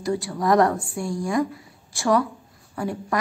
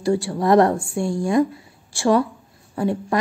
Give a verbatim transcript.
તો જવાબ આવશે અહીંયા છ અને